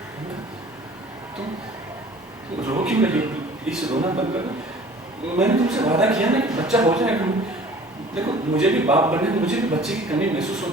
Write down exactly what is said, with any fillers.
तुम रो क्यों रही हो? प्लीज रोना बंद करो। मैंने तुमसे वादा किया ना कि बच्चा हो जाएगा। देखो मुझे भी बाप बनने, मुझे भी बच्चे की कमी महसूस होती है।